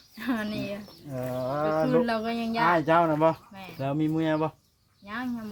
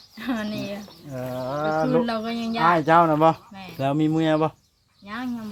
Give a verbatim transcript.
อันนี้เออคืนเราก็ยังยากเจ้าน่ะบ่แล้วมีเมียบ่ยังยัง